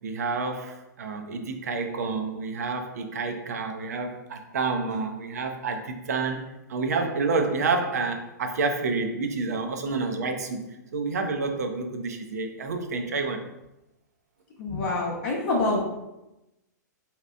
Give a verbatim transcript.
we have um, Edikaikom, we have Ikaika, we have Atama, we have Aditan, and we have a lot. We have uh, Afiafere, which is uh, also known as white soup. So we have a lot of local dishes here. I hope you can try one. Wow, I know about